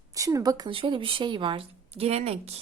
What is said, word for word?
Şimdi bakın şöyle bir şey var. Gelenek